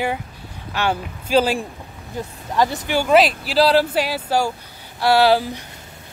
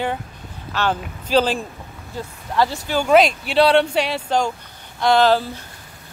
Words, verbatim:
I'm feeling just, I just feel great. You know what I'm saying? So, um,